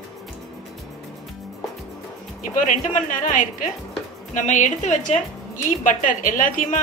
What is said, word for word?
இப்போ ரெண்டு மணி நேரம் ஆயிருக்கு. நம்ம எடுத்து வச்ச கீ பட்டர் எல்லாத்தையுமே